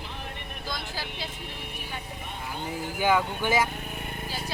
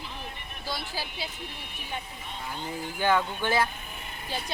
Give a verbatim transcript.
दोनशे रुपये आणि या गुगळ्या